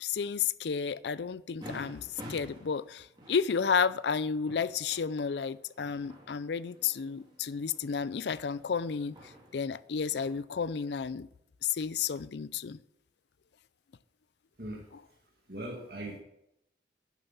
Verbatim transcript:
saying scared, I don't think I'm scared. But if you have and you would like to share more light, um, I'm ready to to listen. Um, if I can come in, then yes, I will come in and say something too. Hmm. Well, I